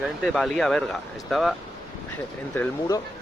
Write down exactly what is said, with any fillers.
Realmente valía verga, estaba entre el muro